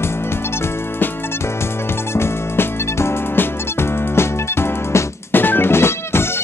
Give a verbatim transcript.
(no speech)